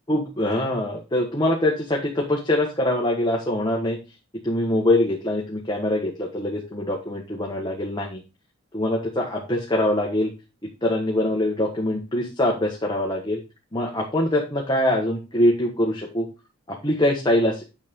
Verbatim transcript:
खूप हां, तर तुम्हाला त्याच्यासाठी तपश्चर्याच करावी लागेल असं होणार नाही, की तुम्ही मोबाईल घेतला आणि तुम्ही कॅमेरा घेतला तर लगेच तुम्ही डॉक्युमेंटरी बनवायला लागेल, नाही. तुम्हाला त्याचा अभ्यास करावा लागेल. इतरांनी बनवलेल्या डॉक्युमेंटरीजचा अभ्यास करावा लागेल. मग आपण त्यातनं काय अजून क्रिएटिव्ह करू शकू, आपली काय स्टाईल असेल